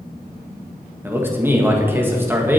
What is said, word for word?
It looks to me like a case of starvation.